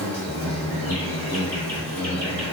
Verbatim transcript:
(no speech)